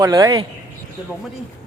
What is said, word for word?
หมดเลยจะล้มมาดิ